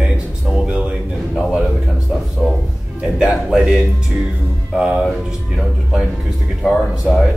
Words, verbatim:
some snowmobiling and all that other kind of stuff. So, and that led into uh, just you know just playing acoustic guitar on the side.